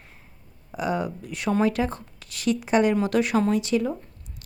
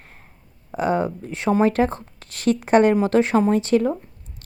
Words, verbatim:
সময়টা খুব শীতকালের মতো সময় ছিল।